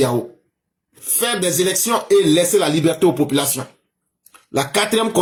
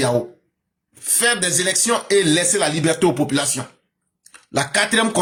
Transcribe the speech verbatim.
faire des élections et laisser la liberté aux populations. La quatrième